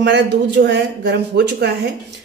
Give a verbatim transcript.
हमारा दूध जो है गर्म हो चुका है